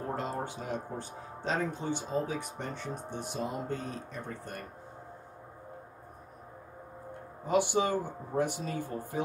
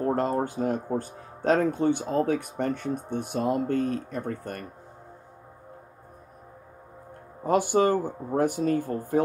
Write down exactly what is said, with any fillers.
four dollars, and then of course that includes all the expansions, the zombie, everything. Also, Resident Evil Village.